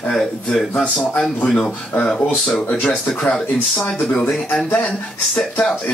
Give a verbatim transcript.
Uh, the Vincent and Bruno uh, also addressed the crowd inside the building and then stepped out